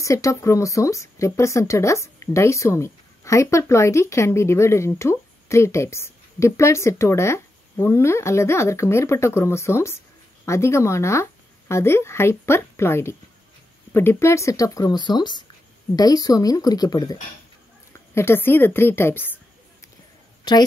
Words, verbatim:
set of chromosomes represented as disomy. Hyperploidy can be divided into three types. Diploid set oda ஒன்று அல்லது அதற்கு மேற்பட்ட chromosomes அதிகமானா அது ஹைப்பர்ப்ளாய்டி. இப்போ diploid set of chromosomes டைசோமின்னு குறிக்கப்படுது. Let us see the three types.